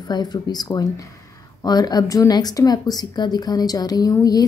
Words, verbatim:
Five rupees coin. और अब जो नेक्स्ट मैं आपको सिक्का दिखाने जा रही हूँ, ये